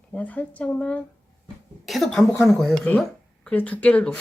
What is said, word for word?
그냥 살짝만 계속 반복하는 거예요, 그러면? 네. 그래서 두께를 높